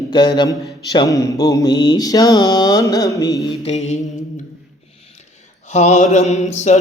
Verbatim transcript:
శంకరం శంభుమీశానమీటే హారం